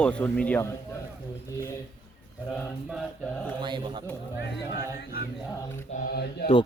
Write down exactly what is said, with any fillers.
โอ้ศูนย์มีเดียมตัวไม่บ่ครับตัว